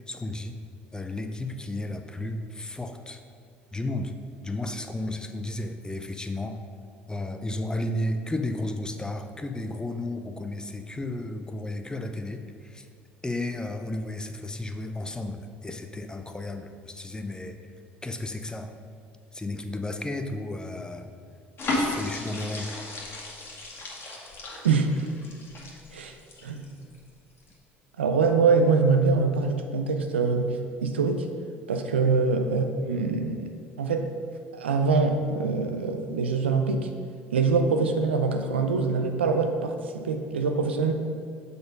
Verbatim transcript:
ce qu'on dit, euh, l'équipe qui est la plus forte du monde. Du moins, c'est ce qu'on c'est ce qu'on disait. Et effectivement, euh, ils ont aligné que des grosses grosses stars, que des gros noms qu'on connaissait, que, qu'on voyait que à la télé. Et euh, on les voyait cette fois-ci jouer ensemble. Et c'était incroyable. On se disait, mais qu'est-ce que c'est que ça? C'est une équipe de basket ou euh, c'est des chevaux de rêve? Alors ouais, ouais, moi j'aimerais bien parler du contexte euh, historique, parce que euh, en fait, avant euh, les Jeux Olympiques, les joueurs professionnels avant quatre-vingt-douze n'avaient pas le droit de participer. Les joueurs professionnels